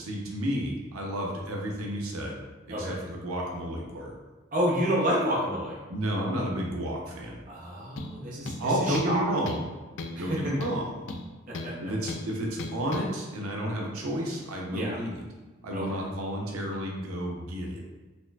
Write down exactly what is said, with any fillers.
See, to me, I loved everything you said, except Okay. for the guacamole part. Oh, you don't like guacamole? No, I'm not a big guac fan. Oh, this is this Oh, is don't get me shocking. wrong. Don't get me wrong. If it's if it's on it and I don't have a choice, I will Yeah. eat it. I will Okay. not voluntarily go get it.